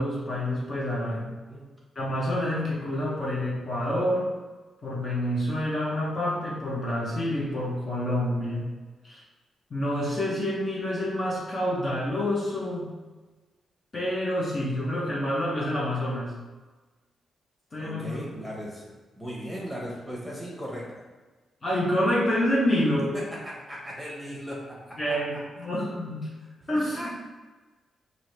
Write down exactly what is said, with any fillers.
los países pues a la- el Amazonas es el que cruza por el Ecuador, por Venezuela una parte, por Brasil y por Colombia. No sé si el Nilo es el más caudaloso, pero sí, yo creo que el más largo es el Amazonas. Estoy en Ok, lo correcto. la res- muy bien, la respuesta es incorrecta. Ay, correcto, es el Nilo. El Nilo. Ok.